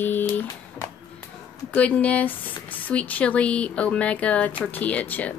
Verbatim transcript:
the Goodness Sweet Chili Omega Tortilla Chips.